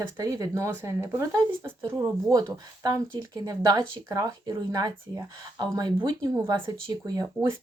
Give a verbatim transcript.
в старі відносини, не повертайтесь на стару роботу, там тільки невдачі, крах і руйнація, а в майбутньому вас очікує успіх.